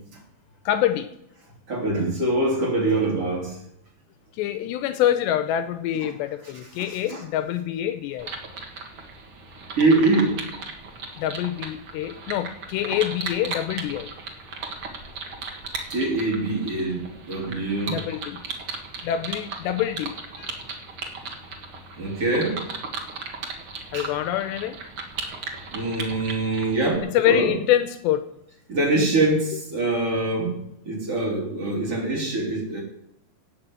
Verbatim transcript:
Kabaddi. Kabaddi. So what's Kabaddi all about? K. You can search it out. That would be better for you. K A double B A D I. K E. Double B A. No. K A B A double D I. K A B A W. Double D. Double double D. Okay. Have you found out anything? Mm, yeah. It's a very uh, intense sport. It's an Asian. Uh, it's uh, uh, it's an Asian.